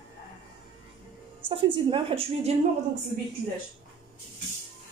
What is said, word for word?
صافي نزيد معاه واحد شويه ديال الماء وغادي نغسل به الثلاجه.